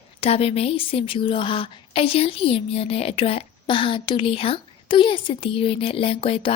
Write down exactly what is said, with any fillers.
ဒါပေမဲ့စင်ဖြူတော်ဟာအရန်လျင်မြန်တဲ့အတွက်မဟာတူလီဟာသူ့ရဲ့စစ်သည်တွေနဲ့လမ်းကွဲသွား